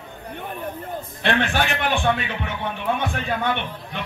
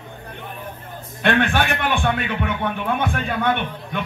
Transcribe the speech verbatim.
El mensaje para los amigos, pero cuando vamos a hacer llamados, los